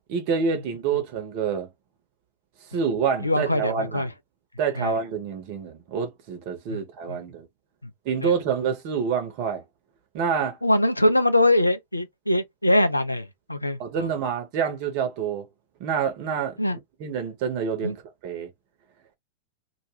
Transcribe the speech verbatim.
一个月顶多存个四五万，在台湾啊，在台湾的年轻人，我指的是台湾的，顶多存个四五万块。那哇，能存那么多也也也也很难哎。OK。哦，真的吗？这样就叫多？那那年轻人真的有点可悲。